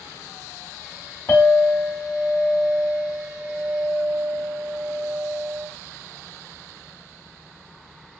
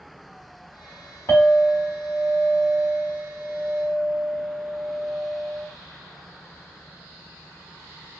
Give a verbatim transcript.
(no speech)